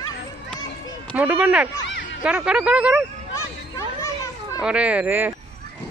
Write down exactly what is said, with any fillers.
मोटू बन करो करो करो करो अरे अरे